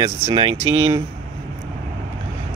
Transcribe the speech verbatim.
as it's a nineteen.